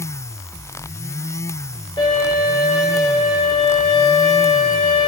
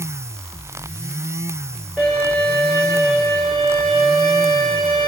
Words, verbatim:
(no speech)